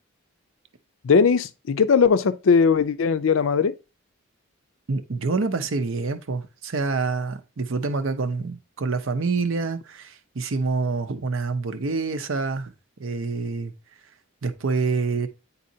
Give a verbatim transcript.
Denis, ¿y qué tal la pasaste hoy día en el Día de la Madre? Yo la pasé bien, pues. O sea, disfrutemos acá con, con la familia, hicimos una hamburguesa, eh, después